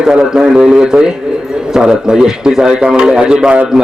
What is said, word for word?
चालत नाही, रेल्वेचंही चालत नाही, एसटीचं आहे का म्हणले अजिबात नाही.